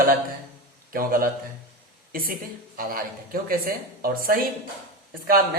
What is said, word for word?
गलत है, क्यों गलत है, इसी पे आधारित है। क्यों, कैसे और सही, इसका